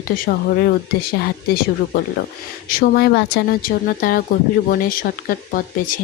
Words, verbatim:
তো শহরের উদ্দেশ্যে হাঁটতে শুরু করলো। সময় বাঁচানোর জন্য তারা গভীর বনের শর্টকাট পথ বেছে